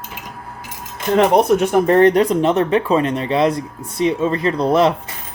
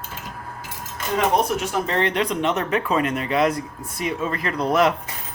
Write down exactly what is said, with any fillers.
And I've also just unburied, there's another Bitcoin in there, guys. You can see it over here to the left.